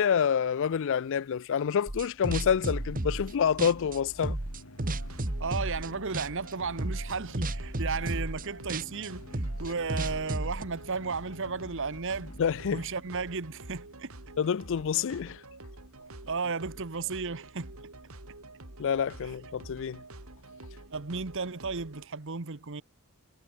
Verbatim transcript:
الرجل العناب لو ش... انا ما شفتوش كمسلسل كنت بشوف لقطاته وبسخره. اه يعني الرجل العناب طبعا ملوش حل يعني نقيب تيسير و... واحمد فهمي وعامل فيها الرجل العناب وهشام ماجد يا دكتور بصير. اه يا دكتور بصير. لا لا كانوا خطيبين. طب مين تاني طيب بتحبهم في الكوميديا؟